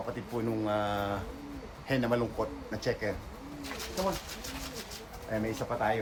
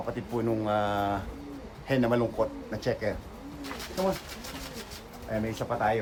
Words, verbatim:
Kapatid po nung uh, hen na malungkot na checker. Come on. Eh, may isa pa tayo.